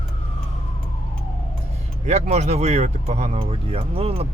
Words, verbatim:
Як можна виявити поганого водія? Ну,